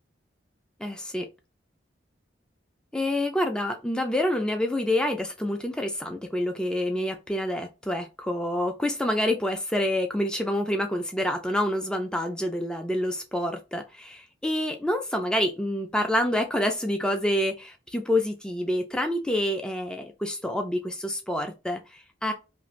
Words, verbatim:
Eh sì. E guarda, davvero non ne avevo idea ed è stato molto interessante quello che mi hai appena detto, ecco. Questo magari può essere, come dicevamo prima, considerato, no, uno svantaggio del dello sport. E non so, magari, mhmm, parlando ecco adesso di cose più positive, tramite, ehm, questo hobby, questo sport, a